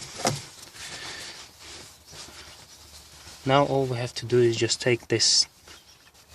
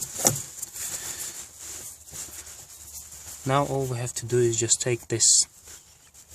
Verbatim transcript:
Now all we have to do is just take this